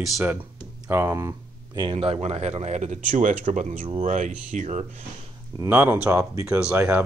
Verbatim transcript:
he said. Um, and I went ahead and I added the two extra buttons right here. Not on top because I have